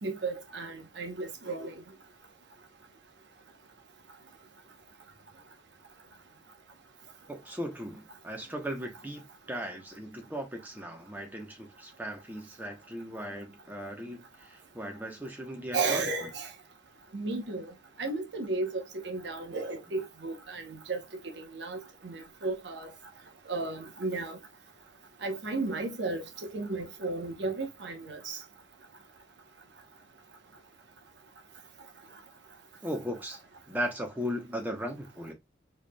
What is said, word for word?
snippets and endless scrolling. Oh, so true. I struggle with deep dives into topics now. My attention span feels like rewired, uh, rewired by social media algorithms. Me too. I miss the days of sitting down with a thick book and just getting lost in a four hours. Um, now, I find myself checking my phone every five minutes. Oh, books. That's a whole other rabbit hole.